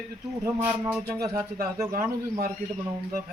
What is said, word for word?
ਝੂਠ ਮਾਰਨ ਨਾਲੋਂ ਚੰਗਾ ਸੱਚ ਦੱਸ ਦਿਓ, ਗਾਂ ਨੂੰ ਵੀ ਮਾਰਕੀਟ ਬਣਾਉਣ ਦਾ